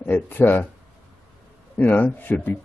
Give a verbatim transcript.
it, uh, you know, should be